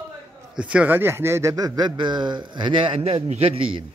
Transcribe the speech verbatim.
السي الغالي حنايا دابا في باب هنا عندنا المجادليين.